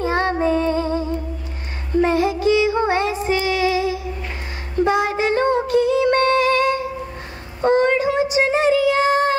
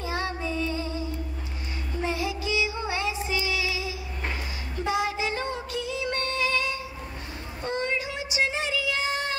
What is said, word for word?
महकी हूँ ऐसे बादलों की मैं ओढ़ूं चुनरिया।